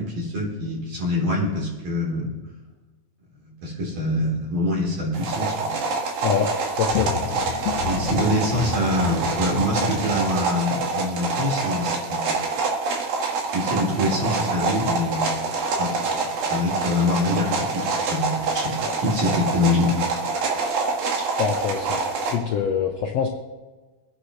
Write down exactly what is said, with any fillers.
Et puis ceux qui, qui s'en éloignent parce que, parce que ça, à un moment, il y a sa puissance. Ah, c'est donné naissance à moi, ce que je dirais à mon enfance, c'est qu'il a trouvé sens à sa vie, pour avoir vécu toute cette technologie. Écoute, euh, franchement,